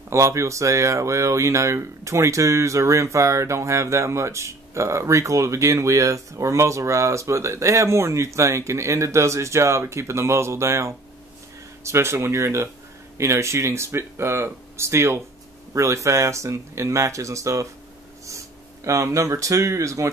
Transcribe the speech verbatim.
A lot of people say, uh, well, you know, twenty-twos or rimfire don't have that much uh, recoil to begin with, or muzzle rise, but they have more than you think, and, and it does its job at keeping the muzzle down, especially when you're into, you know, shooting sp uh, steel really fast and in matches and stuff. Um, number two is going